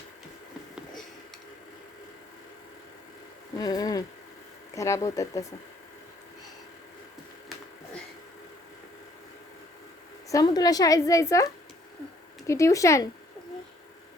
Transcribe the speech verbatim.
खराब होतात तसं. समू तुला शाळेत जायचं की ट्युशन?